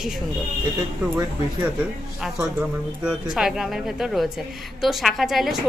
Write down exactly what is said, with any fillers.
কি সুন্দর, এটা একটু ওয়েট বেশি আছে, ছয় গ্রামের মধ্যে আছে, ছয় গ্রামের ভেতর রয়েছে। তো শাখা চাইলে